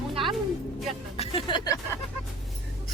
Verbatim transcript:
Mga anong